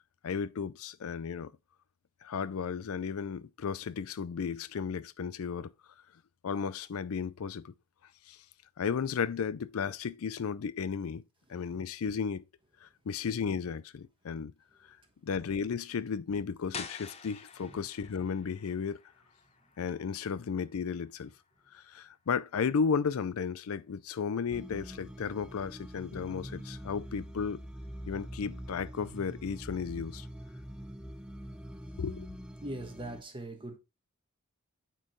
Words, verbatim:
I V tubes and you know hard valves and even prosthetics would be extremely expensive or almost might be impossible. I once read that the plastic is not the enemy. I mean, misusing it, misusing is actually, and that really stayed with me because it shifts the focus to human behavior and instead of the material itself. But I do wonder sometimes, like with so many types like thermoplastics and thermosets, how people even keep track of where each one is used. Yes, that's a good